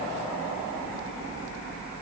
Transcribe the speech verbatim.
(no speech)